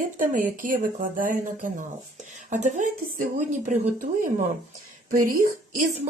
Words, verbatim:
рецептами, які я викладаю на канал. А давайте сьогодні приготуємо пиріг із